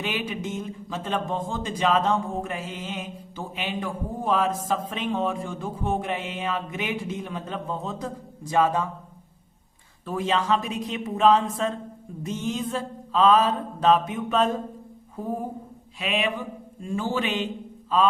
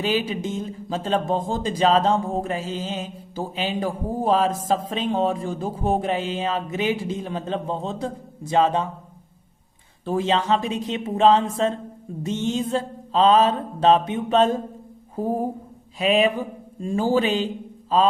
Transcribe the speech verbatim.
Great deal मतलब बहुत ज्यादा भोग रहे हैं, तो एंड हु आर सफरिंग और जो दुख भोग रहे हैं, ग्रेट डील मतलब बहुत ज्यादा। तो यहाँ पे देखिए पूरा answer, these are the people who have no रे